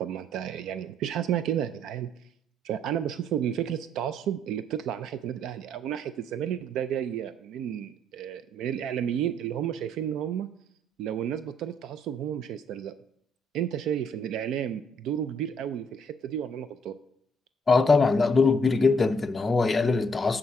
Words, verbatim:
طب ما انت يعني مفيش حاجه اسمها كده يا جدعان. فانا بشوف ان فكره التعصب اللي بتطلع ناحيه النادي الاهلي او ناحيه الزمالك ده جايه من آه، من الاعلاميين اللي هم شايفين ان هم لو الناس بطلت تعصب هم مش هيسترزقوا. انت شايف ان الاعلام دوره كبير قوي في الحته دي ولا انا غلطان؟ اه طبعا، لا دوره كبير جدا في ان هو يقلل التعصب